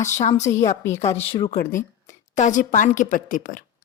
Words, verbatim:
आज शाम से ही आप ये कार्य शुरू कर दें ताजे पान के पत्ते पर।